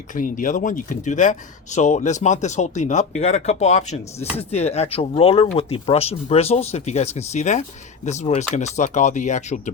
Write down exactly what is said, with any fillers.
clean the other one, you can do that. So let's mount this whole thing up. You got a couple options. This is the actual roller with the brush and bristles, if you guys can see that. This is where it's going to suck all the actual debris